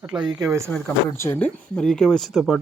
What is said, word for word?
అట్లా ఈకేవైసీ అనేది కంప్లీట్ చేయండి. మరి ఈకేవైసీతో పాటు